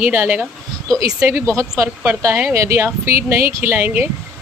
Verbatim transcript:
नहीं डालेगा, तो इससे भी बहुत फ़र्क पड़ता है। यदि आप फीड नहीं खिलाएंगे